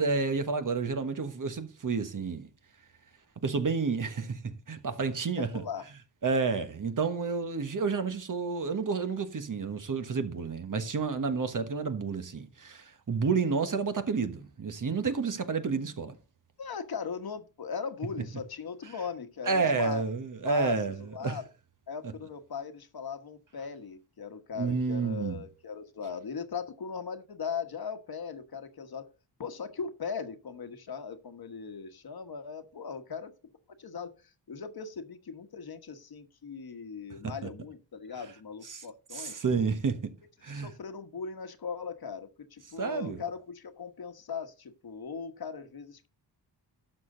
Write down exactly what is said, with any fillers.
É, eu ia falar agora, eu, geralmente eu, eu sempre fui assim, uma pessoa bem pra frentinha. Popular. É, então eu, eu geralmente sou. Eu nunca, eu nunca fiz assim, eu não sou de fazer bullying, né? Mas tinha uma, na nossa época não era bullying, assim. O bullying nosso era botar apelido. E assim, não tem como você escapar de apelido na escola. Ah, cara, eu não, era bullying, só tinha outro nome, que era É, zoado, fácil, é. zoado. Na época do meu pai, eles falavam Pele, que era o cara que era, Hum, que era zoado. E ele trata com normalidade. Ah, é o Pele, o cara que é zoado. Pô, só que o Pele, como ele chama, como ele chama, é, pô, o cara fica traumatizado. Eu já percebi que muita gente, assim, que malha muito, tá ligado? Os malucos fortões, sim. tipo, sofreram bullying na escola, cara. Porque, tipo, o Sério? cara busca compensar, tipo, ou o cara, às vezes,